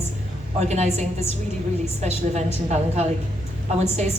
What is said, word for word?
organising this really, really special event in Ballincollig. I want to say a